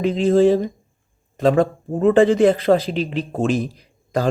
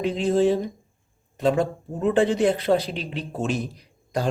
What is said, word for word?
Degree হয়ে যাবে। তাহলে আমরা পুরোটা যদি একশো আশি ডিগ্রি করি